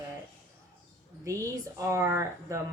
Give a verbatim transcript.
These are the